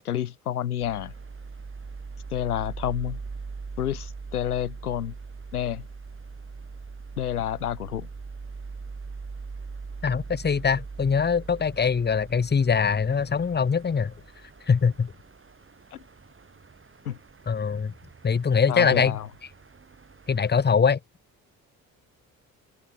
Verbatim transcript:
California, Stella thông British Telecom. Đây là đa cổ thụ. À, không cái si ta, tôi nhớ có cái cây gọi là cây si già nó sống lâu nhất đấy nha. Ờ, thì tôi nghĩ chắc Sao là cây vào? cây đại cổ thụ ấy.